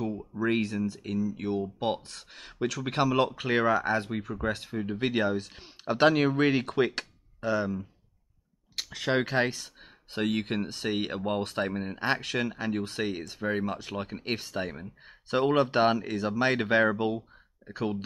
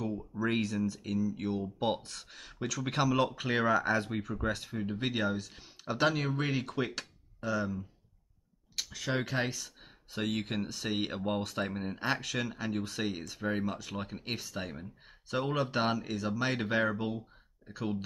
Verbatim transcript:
reasons in your bots, which will become a lot clearer as we progress through the videos. I've done you a really quick um, showcase so you can see a while statement in action, and you'll see it's very much like an if statement. So all I've done is I've made a variable called